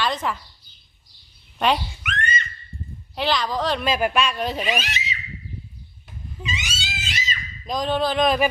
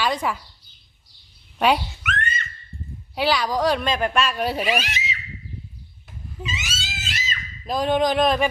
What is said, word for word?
เอาเลยจ้ะไปให้หลาบ่เอิญแม่ไปป้ากันเลยเถอะเด้อโดยโดยโดยไป